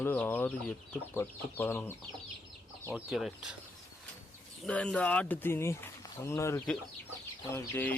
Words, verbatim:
நாலு ஆறு எட்டு பத்து பதினொன்று. Okay right. இந்த ஆட்டு தீனி ஒன்றும் இருக்குது.